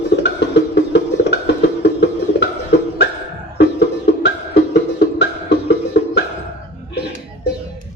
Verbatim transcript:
(no speech)